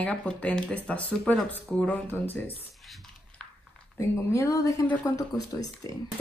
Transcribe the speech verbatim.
mega potente, está súper oscuro, entonces tengo miedo. Déjenme ver cuánto costó este.